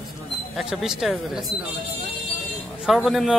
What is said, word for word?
একশো বিশ টাকা করে সর্বনিম্ন